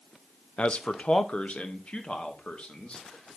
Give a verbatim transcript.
As for talkers and futile persons,